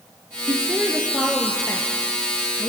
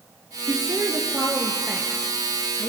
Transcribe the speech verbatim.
Consider the following fact.